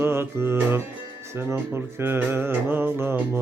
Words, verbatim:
Sen okurken ağlama.